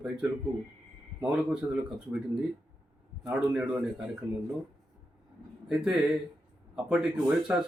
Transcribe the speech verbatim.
రైతులకు మౌలిక వసతులు ఖర్చు పెట్టింది నాడు నేడు అనే కార్యక్రమంలో. అయితే అప్పటికి వైఎస్ఆర్